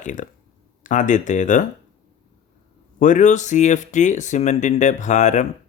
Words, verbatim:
തയ്യാറാക്കിയത്. ആദ്യത്തേത്, ഒരു സി എഫ് ടി സിമൻറ്റിൻ്റെ ഭാരം